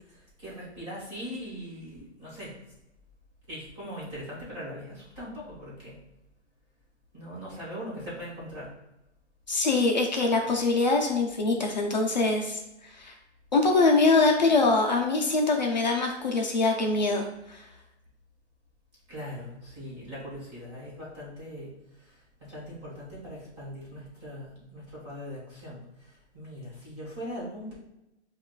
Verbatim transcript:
que respira así y no sé, es como interesante, pero a la vez asusta un poco porque no, no sabe uno qué se puede encontrar. Sí, es que las posibilidades son infinitas, entonces un poco de miedo da, pero a mí siento que me da más curiosidad que miedo. Claro, sí, la curiosidad es bastante, bastante importante para expandir nuestra, nuestro radio de acción. Mira, si yo fuera de algún